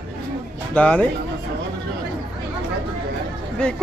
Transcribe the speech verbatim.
Dani? Vem.